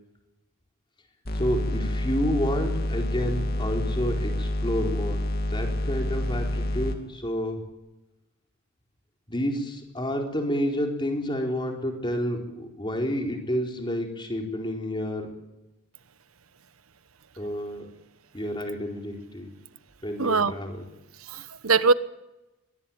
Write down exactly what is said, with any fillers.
So if you want, I can also explore more that kind of attitude. So these are the major things I want to tell why it is like shaping your uh, your identity when you Wow, travel. that was